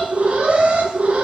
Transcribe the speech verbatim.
(no speech)